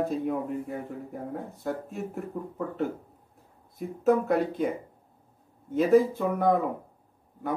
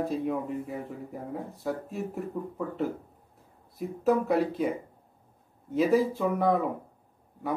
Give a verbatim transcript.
செய்யும் அப்படின்னு கேள்வி சொல்லியிருக்காங்கன்னா, சத்தியத்திற்குட்பட்டு சித்தம் கழிக்க எதை சொன்னாலும்